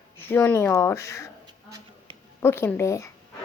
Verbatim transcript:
Junior. Bu kim be?